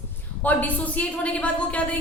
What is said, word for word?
और डिसोसिएट होने के बाद वो क्या देंगे,